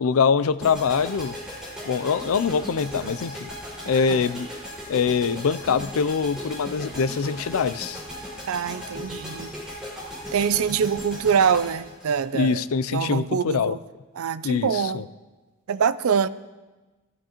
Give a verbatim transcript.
o lugar onde eu trabalho, bom, eu, eu não vou comentar, mas enfim, é, é bancado pelo, por uma dessas entidades. Ah, entendi. Tem incentivo cultural, né? Da, da, Isso, tem incentivo cultural. Ah, que Isso. bom. É bacana.